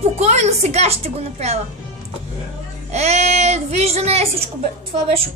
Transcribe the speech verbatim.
Спокойно, сега ще го направя. Е, виждане всичко. Това беше